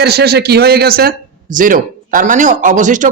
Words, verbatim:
এর শেষে কি হয়ে গেছে জিরো, তার মানে অবশিষ্ট